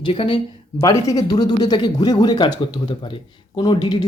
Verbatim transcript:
যেখানে বাড়ি থেকে দূরে দূরে তাকে ঘুরে ঘুরে কাজ করতে হতে পারে, কোনো ডিডি